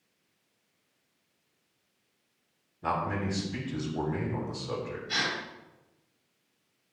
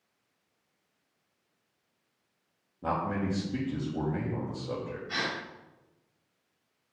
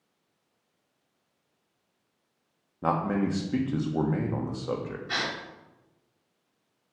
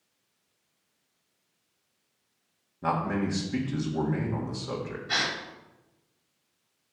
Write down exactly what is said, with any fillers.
Not many speeches were made on the subject.